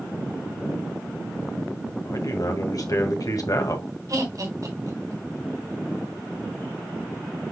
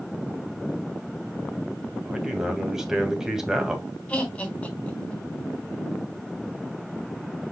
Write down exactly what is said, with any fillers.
I do not understand the case now.